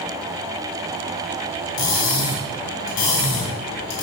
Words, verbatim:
(no speech)